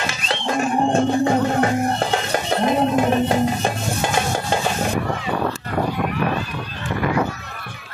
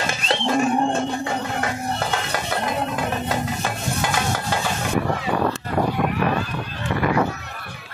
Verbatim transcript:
(no speech)